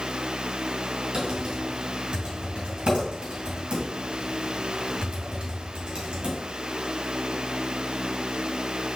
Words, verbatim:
(no speech)